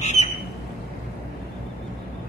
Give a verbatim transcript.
(no speech)